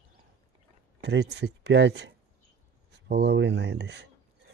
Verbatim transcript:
тридцять п'ять з половиною десь.